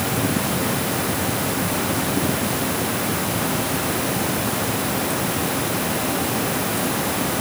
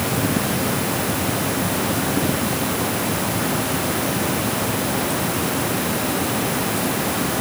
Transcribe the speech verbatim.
(no speech)